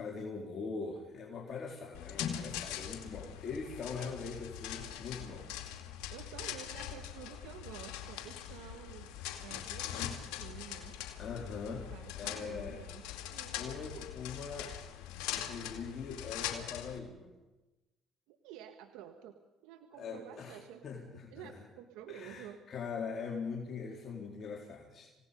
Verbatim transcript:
fazem humor, é uma palhaçada, é uma palhaçada muito bom. Eles são realmente assim, muito bons. Eu sou muito daquele tudo que eu gosto, opção, é, aham, é, uma, inclusive, é já estava aí. E é, pronto, já me comprou é. bastante, já me comprou mesmo. Cara, é muito, eles são muito engraçados.